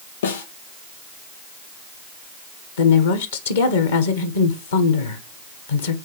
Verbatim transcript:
Then they rushed together as it had been thunder, and Sir